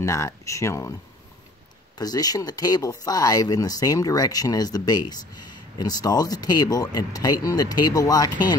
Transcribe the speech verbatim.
not shown. Position the table five in the same direction as the base. Install the table and tighten the table lock handle